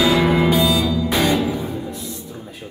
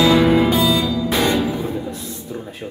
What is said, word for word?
Turun na siya.